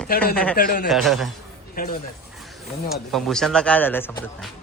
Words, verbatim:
धन्यवाद. पण भूषणला काय झालं समजत नाही.